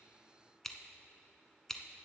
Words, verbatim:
(no speech)